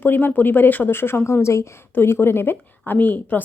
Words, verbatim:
পরিমাণ পরিবারের সদস্য সংখ্যা অনুযায়ী তৈরি করে নেবেন। আমি